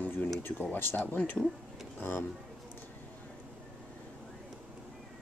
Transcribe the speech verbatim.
You need to go watch that one too. Um,